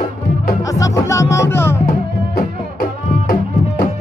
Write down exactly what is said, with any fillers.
astafurlah Maodo